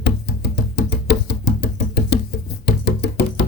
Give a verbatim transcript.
(no speech)